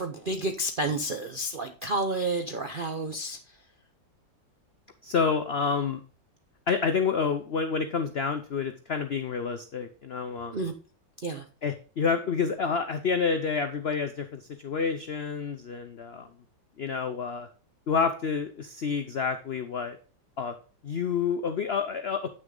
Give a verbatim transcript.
for big expenses like college or a house? So um, I, I think uh, when when it comes down to it, it's kind of being realistic. You know, um, Mhm. Yeah. eh, you have because uh, at the end of the day, everybody has different situations, and um, you know, uh, you have to see exactly what uh, you uh, we- uh, uh, uh,